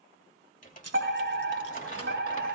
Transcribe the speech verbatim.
(no speech)